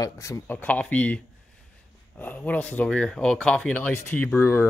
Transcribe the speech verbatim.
Uh, some a coffee. Uh, what else is over here? Oh, a coffee and iced tea brewer.